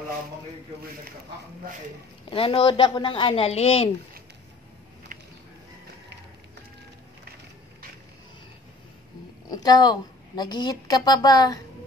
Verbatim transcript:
Lamang eh, ikaw ay nagkakaang na eh. Nanood ako ng Annalyn. Ikaw, nag-hit ka pa ba?